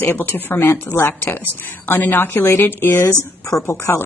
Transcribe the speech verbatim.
able to ferment the lactose. Uninoculated is purple color.